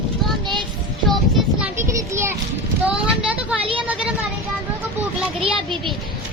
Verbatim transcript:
तो हमने शॉप से सलांटी खरीद लिया है, तो हमने तो खा लिया मगर हमारे जानवरों को भूख लग रही है अभी भी।